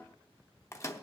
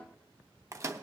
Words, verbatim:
(no speech)